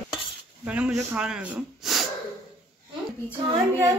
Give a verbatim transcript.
पहले मुझे खा लेने दो।